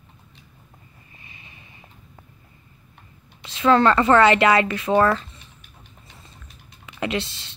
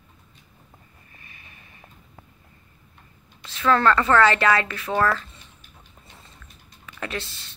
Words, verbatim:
It's from where I died before. I just